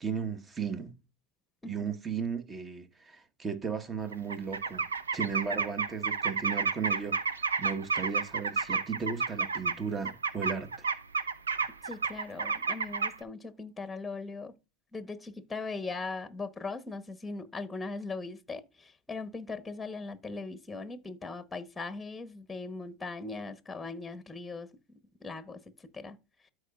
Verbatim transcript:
tiene un fin, y un fin eh, que te va a sonar muy loco. Sin embargo, antes de continuar con ello, me gustaría saber si a ti te gusta la pintura o el arte. Sí, claro, a mí me gusta mucho pintar al óleo. Desde chiquita veía Bob Ross, no sé si nu- alguna vez lo viste. Era un pintor que salía en la televisión y pintaba paisajes de montañas, cabañas, ríos, lagos, etcétera.